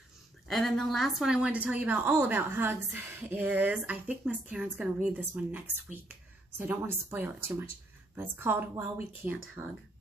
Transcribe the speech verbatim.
And then the last one I wanted to tell you about all about hugs is, I think Miss Karen's going to read this one next week, so I don't want to spoil it too much, but it's called While We Can't Hug.